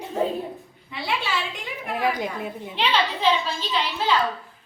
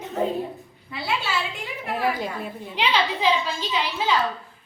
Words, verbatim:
നല്ല ക്ലാരിറ്റിയിലാണ്. ഞാൻ കത്തിച്ചേരപ്പം എനിക്ക് കൈമലാവും.